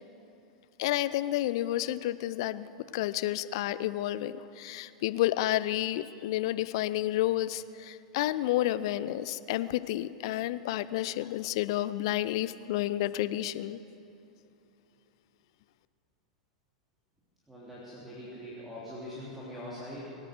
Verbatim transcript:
And I think the universal truth is that both cultures are evolving. People are re, you know, defining roles and more awareness, empathy, and partnership instead of blindly following the tradition. Well, that's a very great observation from your side.